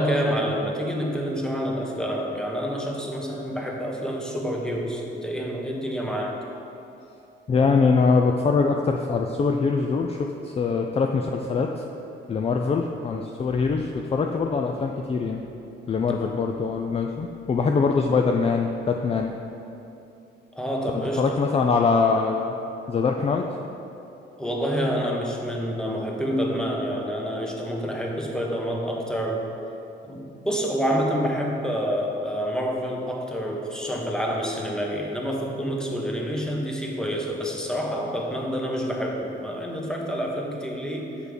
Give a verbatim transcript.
يا معلم ما تيجي نتكلم شوية عن الأفلام. يعني أنا شخص مثلا بحب أفلام السوبر هيروز. أنت إيه إيه الدنيا معاك؟ يعني انا بتفرج اكتر على السوبر هيروز دول. شفت ثلاث مسلسلات لمارفل عن السوبر هيروز، واتفرجت برضه على افلام كتير يعني لمارفل برضه على مارفل. وبحب برضه سبايدر مان، باتمان. آه طب اتفرجت قشطة. مثلا على ذا دارك نايت. والله أنا مش من محبين باتمان، يعني أنا قشطة ممكن أحب سبايدر مان أكتر. بص هو عامة بحب آه، آه، مارفل أكتر خصوصا في العالم السينمائي، إنما في الكوميكس والأنيميشن دي سي كويسة، بس الصراحة باتمان ده أنا مش بحبه مع إني اتفرجت على أفلام كتير ليه.